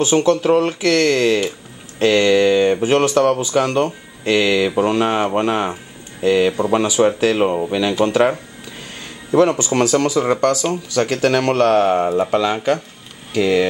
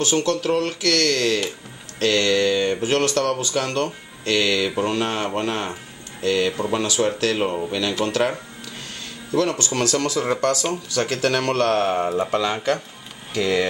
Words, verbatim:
Pues un control que eh, pues yo lo estaba buscando, eh, por una buena eh, por buena suerte lo vine a encontrar. Y bueno, pues comencemos el repaso. Pues aquí tenemos la, la palanca que